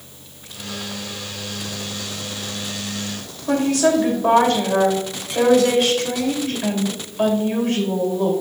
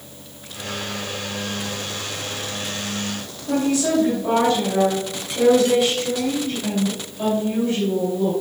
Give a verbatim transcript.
When he said goodbye to her, there was a strange and unusual look